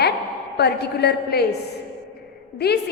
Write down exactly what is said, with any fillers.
at particular place. This